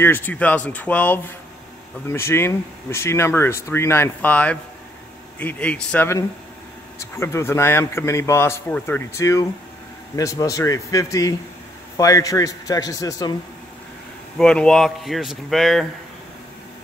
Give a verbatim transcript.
Here's two thousand twelve of the machine. Machine number is three nine five eight eight seven. It's equipped with an Iamca Mini Boss four thirty-two, Mistbuster eight fifty, fire trace protection system. Go ahead and walk. Here's the conveyor.